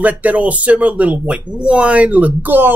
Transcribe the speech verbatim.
Let that all simmer. A little white wine, a little garlic.